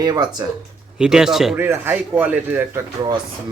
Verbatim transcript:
মেয়ে বাচ্চা হিটে আসছে পুরো হাই কোয়ালিটির একটা ক্রস